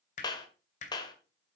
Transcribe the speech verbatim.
(no speech)